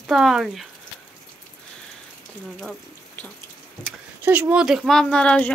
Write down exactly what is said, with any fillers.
totalnie. No dobra. Cześć młodych, mam na razie